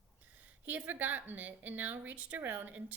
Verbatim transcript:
He had forgotten it and now reached around and